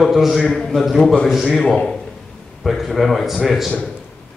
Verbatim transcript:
Držim nad ljubavi živo, prekriveno je cveće,